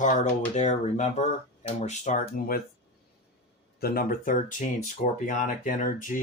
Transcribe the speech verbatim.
card over there, remember? And we're starting with the number thirteen, Scorpionic Energy.